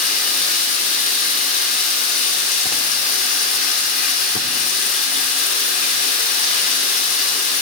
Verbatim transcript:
(no speech)